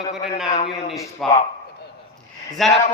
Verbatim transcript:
করে না আমিও নিষ্পাপ। যারা